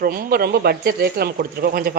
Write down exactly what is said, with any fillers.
ரொம்ப ரொம்ப பட்ஜெட் ரேட்டில் நம்ம கொடுத்துருக்கோம். கொஞ்சம்